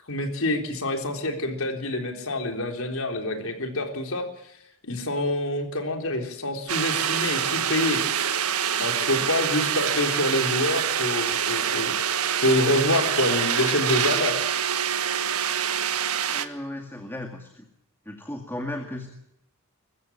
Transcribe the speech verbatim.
tous métiers qui sont essentiels, comme tu as dit, les médecins, les ingénieurs, les agriculteurs, tout ça, ils sont, comment dire, ils sont sous-estimés et sous-payés. Donc, faut pas juste taper sur les joueurs, faut, faut, faut, faut revoir quoi, l'échelle des valeurs. Ouais, ouais, c'est vrai, parce que je trouve quand même que